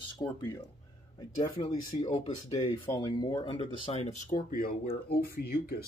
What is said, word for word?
Scorpio. I definitely see Opus Dei falling more under the sign of Scorpio, where Ophiuchus